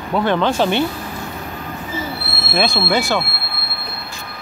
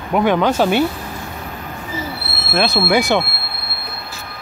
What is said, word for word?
¿Vos me amás a mí? Sí. ¿Me das un beso?